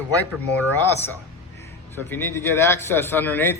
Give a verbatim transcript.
wiper motor also. So if you need to get access underneath